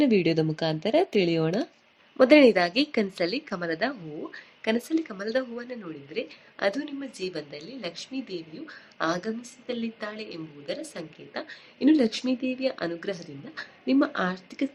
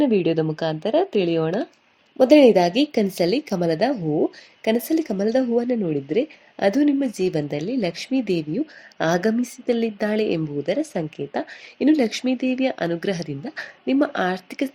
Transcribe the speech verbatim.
ವಿಡಿಯೋದ ಮುಖಾಂತರ ತಿಳಿಯೋಣ. ಮೊದಲನೇದಾಗಿ ಕನಸಲ್ಲಿ ಕಮಲದ ಹೂವು. ಕನಸಲ್ಲಿ ಕಮಲದ ಹೂವನ್ನು ನೋಡಿದರೆ ಅದು ನಿಮ್ಮ ಜೀವನದಲ್ಲಿ ಲಕ್ಷ್ಮೀ ದೇವಿಯು ಆಗಮಿಸಲಿದ್ದಾಳೆ ಎಂಬುದರ ಸಂಕೇತ. ಇನ್ನು ಲಕ್ಷ್ಮೀ ದೇವಿಯ ಅನುಗ್ರಹದಿಂದ ನಿಮ್ಮ ಆರ್ಥಿಕ